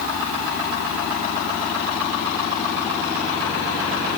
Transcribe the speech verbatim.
(no speech)